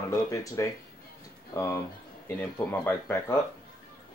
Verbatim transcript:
a little bit today, um, and then put my bike back up.